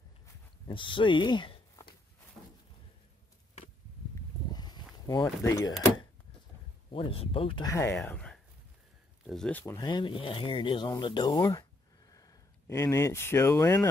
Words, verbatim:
and see what the uh, what it's supposed to have. Does this one have it? Yeah, here it is on the door, and it's showing